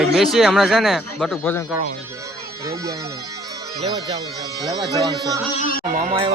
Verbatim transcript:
બેસી હમણાં છે ને બટુક ભોજન કરવાનું છે રેડિયા એને લેવા જવાનું છે લેવા જવાનું છે મામા